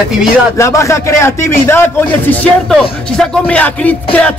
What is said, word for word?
Creatividad, la baja creatividad, oye, si es cierto, si saco mi creatividad.